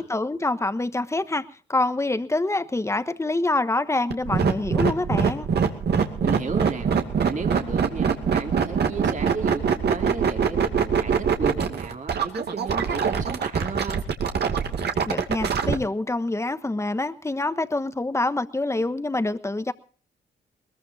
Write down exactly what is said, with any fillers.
tưởng trong phạm vi cho phép ha. Còn quy định cứng á, thì giải thích lý do rõ ràng để mọi người hiểu luôn các bạn. Mình hiểu rồi nè. Nếu mà được nha, bạn có thể chia sẻ ví dụ thực tế về cái việc giải thích quy định nào á, để giúp cho nhóm khởi nghiệp sáng tạo hơn không? Được nha. Ví dụ trong dự án phần mềm á, thì nhóm phải tuân thủ bảo mật dữ liệu nhưng mà được tự do